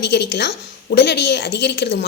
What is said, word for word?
அதிகரிக்கலாம். உடல் எடையை அதிகரிக்கிறது